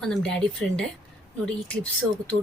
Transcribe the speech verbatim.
ನಮ್ಮ ಡ್ಯಾಡಿ ಫ್ರೆಂಡೇ ನೋಡಿ. ಈ ಕ್ಲಿಪ್ಸ್ ತೋರಿಸ್